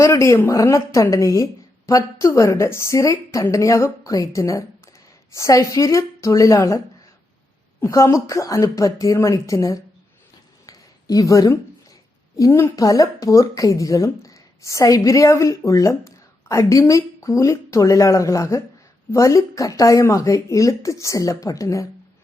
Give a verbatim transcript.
அவருடைய மரண தண்டனையை பத்து வருட சிறை தண்டனையாக குறைத்தனர். சைபீரிய தொழிலாளர் முகாமுக்கு அனுப்ப தீர்மானித்தனர். இவரும் இன்னும் பல போர்க்கைதிகளும் சைபீரியாவில் உள்ள அடிமை கூலி தொழிலாளர்களாக வலு கட்டாயமாக இழுத்துச் செல்லப்பட்டனர்.